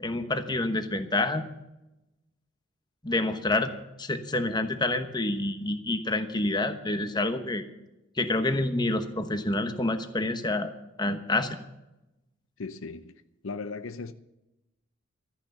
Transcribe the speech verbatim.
en un partido en desventaja, demostrar se- semejante talento y, y- y tranquilidad es algo que, que creo que ni, ni los profesionales con más experiencia ha- hacen. Sí, sí. La verdad que es